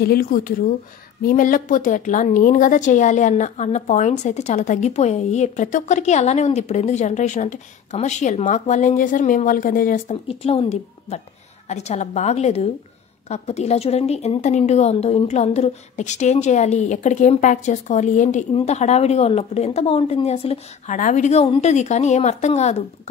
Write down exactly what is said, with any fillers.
చెల్లెలు కూతురు మేము వెళ్ళకపోతే ఎట్లా, నేను కదా చేయాలి అన్న అన్న పాయింట్స్ అయితే చాలా తగ్గిపోయాయి. ప్రతి ఒక్కరికి అలానే ఉంది ఇప్పుడు. ఎందుకు జనరేషన్ అంటే కమర్షియల్, మాకు వాళ్ళు ఏం చేశారు మేము వాళ్ళకి అదే చేస్తాం ఇట్లా ఉంది. బట్ అది చాలా బాగలేదు. కాకపోతే ఇలా చూడండి ఎంత నిండుగా ఉందో. ఇంట్లో అందరూ నెక్స్ట్ ఏం చేయాలి, ఎక్కడికి ఏం ప్యాక్ చేసుకోవాలి ఏంటి, ఇంత హడావిడిగా ఉన్నప్పుడు ఎంత బాగుంటుంది. అసలు హడావిడిగా ఉంటుంది కానీ ఏం అర్థం కాదు.